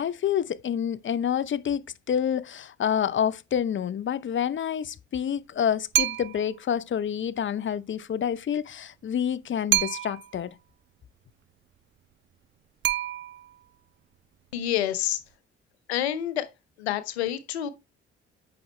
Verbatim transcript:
I feel in energetic still uh, afternoon, but when I speak, uh, skip the breakfast or eat unhealthy food, I feel weak and distracted. Yes, and that's very true.